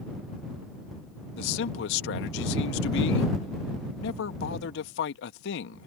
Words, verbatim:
The simplest strategy seems to be never bother to fight a thing.